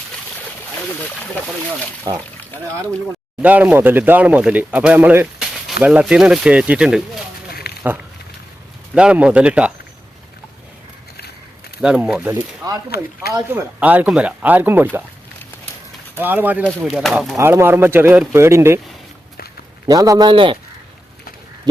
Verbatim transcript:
ഇതാണ് മുതൽ ഇതാണ് മുതൽ അപ്പൊ നമ്മള് വെള്ളത്തിൽ നിന്ന് കയറ്റിയിട്ടുണ്ട്. ആ ഇതാണ് മുതലിട്ടാ, ഇതാണ് മുതൽ. ആർക്കും വരാം, ആർക്കും പേടിക്കാം. ആള് മാറുമ്പോ ചെറിയൊരു പേടിയുണ്ട്. ഞാൻ തന്നതല്ലേ